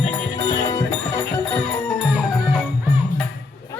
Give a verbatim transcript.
(no speech)